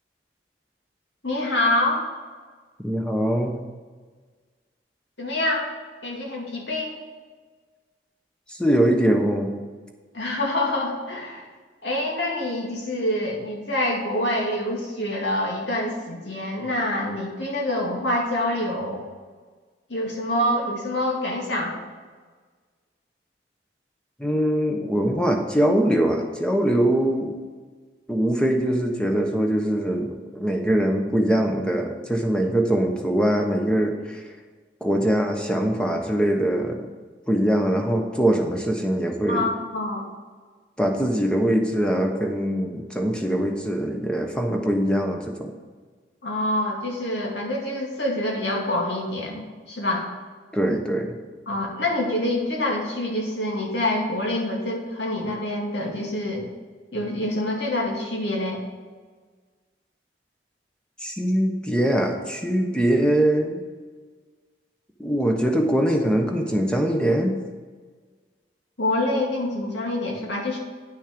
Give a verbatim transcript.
你好，你好，怎么样？感觉很疲惫。是有一点哦。哎，那你就是你在国外留学了一段时间，那你对那个文化交流有什么有什么感想？嗯，文化交流啊，交流无非就是觉得说，就是每个人不一样的，就是每个种族啊，每个国家想法之类的不一样，然后做什么事情也会哦，把自己的位置啊，跟整体的位置也放的不一样，这种。哦，就是反正就是涉及的比较广一点，是吧？对对。啊，那你觉得最大的区别就是你在国内和这和你那边的，就是有有什么最大的区别嘞？区别啊，区别，我觉得国内可能更紧张一点。国内更紧张一点是吧？就是